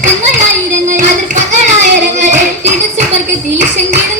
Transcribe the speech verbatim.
ലക്ഷങ്ങളായിരങ്ങൾ അതിർപ്പങ്ങളായിരങ്ങൾ എട്ടിടും സുവർഗത്തിൽ ശങ്കിടും